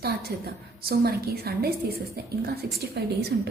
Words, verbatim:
Start చేద్దాం. So మనకి Sundays తీసేస్తే ఇంకా సిక్స్టీ ఫైవ్ డేస్ ఉంటుంది.